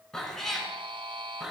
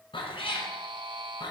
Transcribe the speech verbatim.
(no speech)